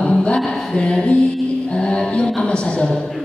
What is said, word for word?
bukan dari uh, Young Ambassador.